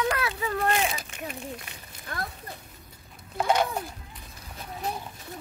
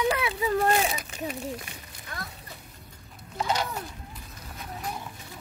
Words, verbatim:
I'm gonna have some more activities.